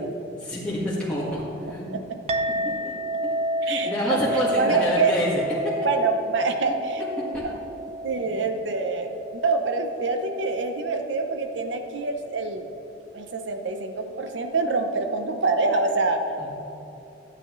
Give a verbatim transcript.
Sí, es como... Veamos el porcentaje, a ver qué dice. Bueno, sí, este... No, pero fíjate que es divertido porque tiene aquí el, el, el sesenta y cinco por ciento en romper con tu pareja, o sea...